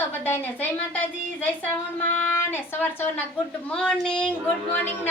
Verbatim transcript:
બધાને જય માતાજી, જય શ્રાવણ માં, ને સવાર સવારના ગુડ મોર્નિંગ ગુડ મોર્નિંગ